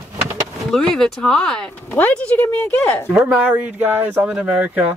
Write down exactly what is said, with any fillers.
Louis Vuitton. Why did you give me a gift? We're married, guys. I'm in America.